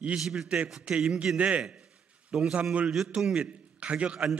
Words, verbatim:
이십일 대 국회 임기 내 농산물 유통 및 가격 안정